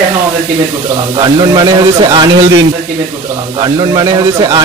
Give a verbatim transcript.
আমাদেরকে বের করতে হবে। আননোন মানে হচ্ছে আনহেলদি, আননোন মানে হচ্ছে